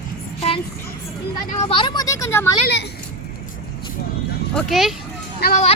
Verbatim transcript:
friends இந்த நாங்கள் வரும்போதே கொஞ்சம் மலையில் ஓகே நம்ம